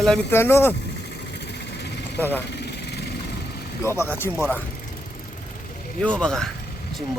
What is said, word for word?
चला मित्रांनो बघा, यो बघा चिंबोरा, यो बघा चिंबोरा.